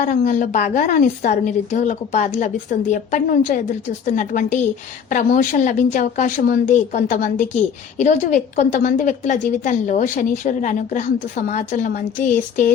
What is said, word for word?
రంగంలో బాగా రాణిస్తారు. నిరుద్యోగులకు ఉపాధి లభిస్తుంది. ఎప్పటి నుంచో ఎదురు చూస్తున్నటువంటి ప్రమోషన్ లభించే అవకాశం ఉంది కొంతమందికి. ఈరోజు కొంతమంది వ్యక్తుల జీవితంలో శనీశ్వరుడి అనుగ్రహంతో సమాజంలో మంచి స్టేజ్